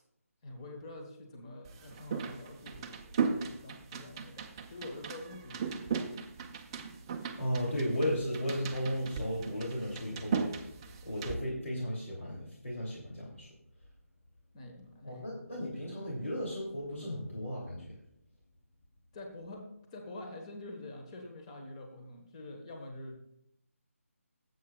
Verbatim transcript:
哎，我也不知道去怎么让我哦，对，我也是，我也是高中的时候读了这本书以后，我就非非常喜欢，非常喜欢这样的书。那也哦，那那你平常的娱乐生活不是很多啊？感觉。在国外，在国外还真就是这样，确实没啥娱乐活动，是要么就是